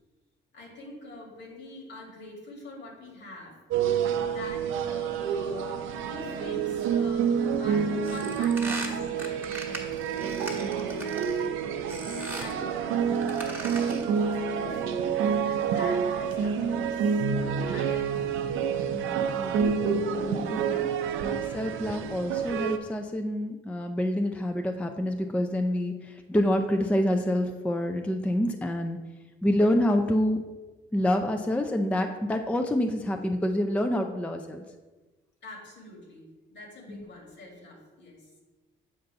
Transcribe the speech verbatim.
I think uh, when we are grateful for what we have, that uh, benefits uh, are not that much. When uh, I uh, I feel that because Yeah, self love also helps us in uh, building that habit of happiness, because then we do not criticize ourselves for little things, and we learn how to love ourselves, and that that also makes us happy because we have learned how to love ourselves. absolutely, that's a big one. Self love, yes.